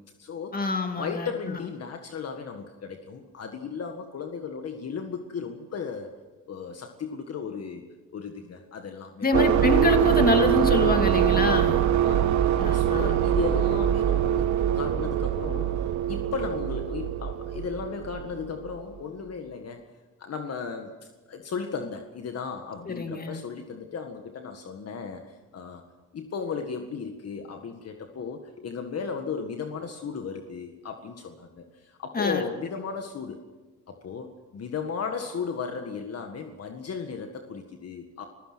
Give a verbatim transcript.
So, ஆமாங்க. Vitamin D ஆ. நேச்சுரலாவே நமக்கு கிடைக்கும். அது இல்லாம குழந்தைகளோட எலும்புக்கு ரொம்ப அ சக்தி குடுக்குற ஒரு ஒரு இதுங்க. அது எல்லாமே. அதே மாரி பெண்களுக்கும் அது நல்லதுன்னு சொல்லுவாங்க இல்லைங்களா? ஸோ, இது எல்லாமே நமக்கு காட்டுனதுக்கப்புறம், இப்ப நம்ம உங்களுக்கு இப் அப்ப இது எல்லாமே காட்டுனதுக்கப்புறம் ஒண்ணுமே இல்லங்க. நம்ம சொல்லி தந்தேன். இதுதான் சரிங்க. அப்படின்றப்ப சொல்லி தந்துட்டு அவங்க கிட்ட நான் சொன்னேன். அ "இப்போ உங்களுக்கு எப்படி இருக்கு?" அப்படின்னு கேட்டப்போ, "எங்க மேல வந்து ஒரு மிதமான சூடு வருது" அப்படின்னு சொன்னாங்க. அப்போ ஆ. மிதமான சூடு. அப்போ மிதமான சூடு வர்றது எல்லாமே மஞ்சள் நிறத்த குறிக்குது. அ